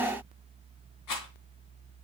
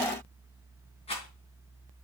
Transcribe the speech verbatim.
(no speech)